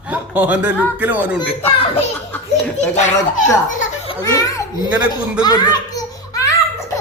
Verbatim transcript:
ഓന്റെ ലുക്കിൽ ഓനുണ്ട് കറക്റ്റാ അത് ഇങ്ങനെ കുന്തും കൊണ്ട്